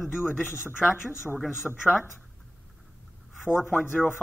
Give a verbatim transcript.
do addition subtraction, so we're going to subtract four point zero five